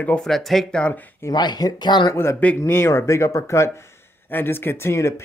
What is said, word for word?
go for that takedown, he might hit, counter it with a big knee or a big uppercut and just continue to